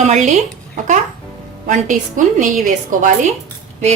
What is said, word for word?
మళ్ళీ ఒక one tea spoon నెయ్యి వేసుకోవాలి.